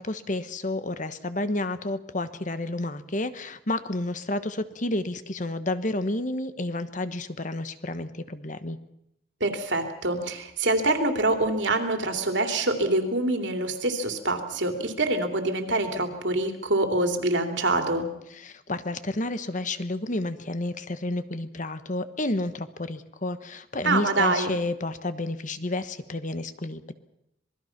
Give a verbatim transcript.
Troppo spesso o resta bagnato può attirare lumache, ma con uno strato sottile i rischi sono davvero minimi e i vantaggi superano sicuramente i problemi. Perfetto. Se alterno però ogni anno tra sovescio e legumi nello stesso spazio, il terreno può diventare troppo ricco o sbilanciato. Guarda, alternare sovescio e legumi mantiene il terreno equilibrato e non troppo ricco. Poi Ah, ogni ma dai, specie porta benefici diversi e previene squilibri.